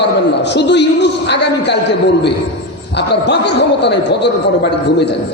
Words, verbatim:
পারবেন না। শুধু ইউনূস আগামী কালকে বলবে, আপনার বাপের ক্ষমতা নাই, ফজরের পরে বাড়ি ঘুমে যান।